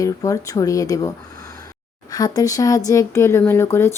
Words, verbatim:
এর উপর ছড়িয়ে দেব। হাতের সাহায্যে একটু এলোমেলো করে